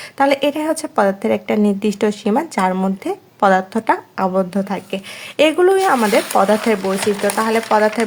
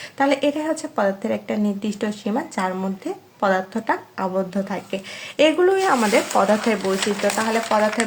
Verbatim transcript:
তাহলে এটাই হচ্ছে পদার্থের একটা নির্দিষ্ট সীমা যার মধ্যে পদার্থটা আবদ্ধ থাকে। এগুলোই আমাদের পদার্থের বৈশিষ্ট্য। তাহলে পদার্থের